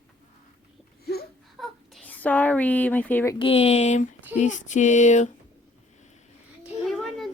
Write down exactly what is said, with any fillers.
Sorry, my favorite game. These two.